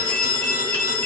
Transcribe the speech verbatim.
(no speech)